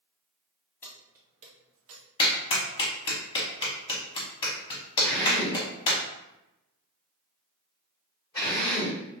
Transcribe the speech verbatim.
(no speech)